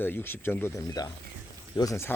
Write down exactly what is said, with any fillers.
육십 정도 됩니다. 이것은